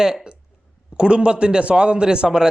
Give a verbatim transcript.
കുടുംബത്തിൻ്റെ സ്വാതന്ത്ര്യ സമര